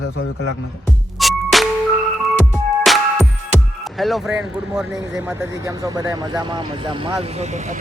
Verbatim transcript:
ચોવીસ કલાકનો. Hello friend, good morning, જય માતાજી. કેમ છો બધા? મજામાં મજામાં છો તો